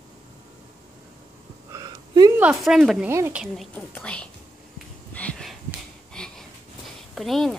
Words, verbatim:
Maybe my friend Banana can make me play. Banana.